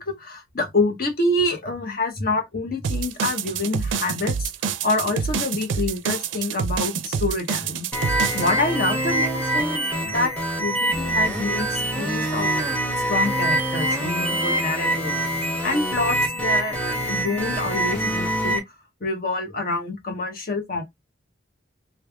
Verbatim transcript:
the O T T uh, has not only changed our viewing habits or also the way creators think about storytelling. What I love the next is that O T T has made stories of strong characters, meaningful narratives, and plots that don't always need to revolve around commercial form